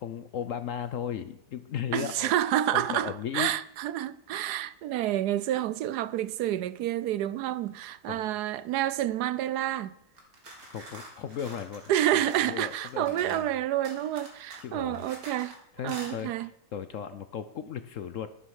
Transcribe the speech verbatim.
ông Obama thôi, lúc đấy ạ, ông phải ở Mỹ. Này ngày xưa không chịu học lịch sử này kia gì đúng không? Vâng, À, Nelson Mandela. không không không biết ông này luôn, không biết, không biết Không ông biết này ông luôn, này luôn đúng không? chịu Ờ, rồi. ok. Thế Ok. tôi tôi chọn một câu cũng lịch sử luôn.